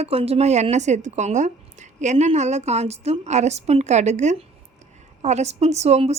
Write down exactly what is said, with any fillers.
கொஞ்சமாக எண்ணெய் சேர்த்துக்கோங்க. எண்ணெய் நல்லா காஞ்சதும் அரை ஸ்பூன் கடுகு, அரை ஸ்பூன் சோம்பு